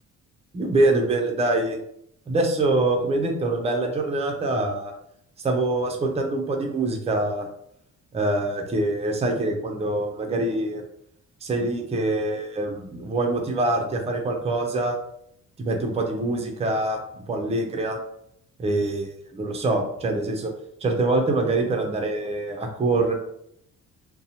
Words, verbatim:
Bene, bene, dai. Adesso, come hai detto, è una bella giornata. Stavo ascoltando un po' di musica, eh, che sai che quando magari sei lì che eh, vuoi motivarti a fare qualcosa, ti metti un po' di musica, un po' allegra e non lo so, cioè nel senso, certe volte magari per andare a correre.